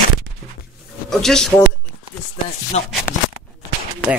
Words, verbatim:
Oh, just hold it like this then. No. There.